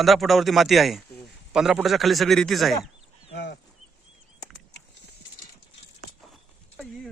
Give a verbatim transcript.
पंधरा फुटावरती माती आहे, पंधरा फुटाच्या खाली सगळी रीतीच आहे.